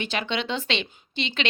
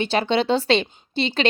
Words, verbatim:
विचार करत असते की इकडे